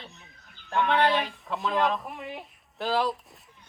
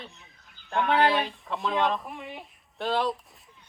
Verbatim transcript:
ખમણ ખમણ વાળો તો